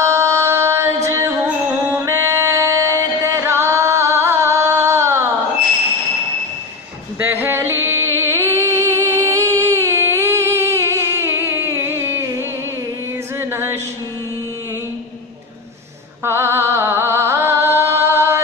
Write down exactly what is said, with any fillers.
आज हूँ मैं तेरा दहलीज नशीं।